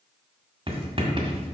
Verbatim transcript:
(no speech)